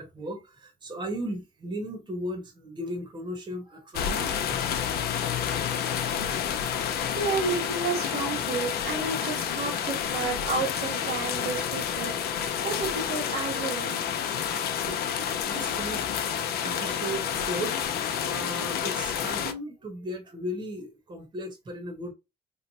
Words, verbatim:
at work. So, are you leaning towards giving chronoship a try? Yeah, weakness from here. I will just have to carve out some time this weekend. What about I will? That sounds like good. Uh, it's starting to get really complex, but in a good